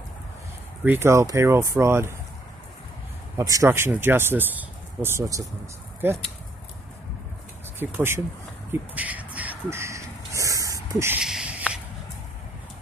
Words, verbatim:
RICO, payroll fraud, obstruction of justice, those sorts of things. Okay? Let's keep pushing. Keep push, push, push, push.